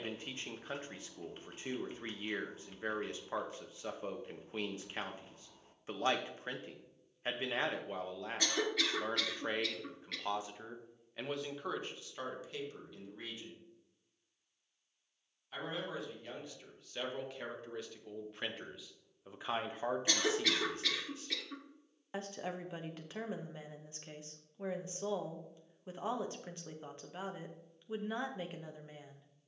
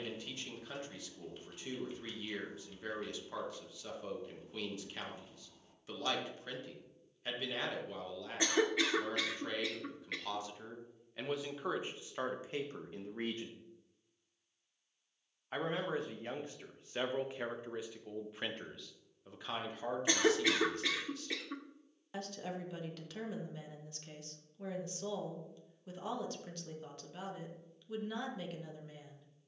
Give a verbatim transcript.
been teaching country school for two or three years in various parts of Suffolk and Queens counties, but liked printing, had been at it while a lad, learned the trade of a compositor, and was encouraged to start a paper in the region. I remember as a youngster several characteristic old printers of a kind hard to be seen these days. As to everybody determined, the man in this case, wherein the soul, with all its princely thoughts about it, would not make another man,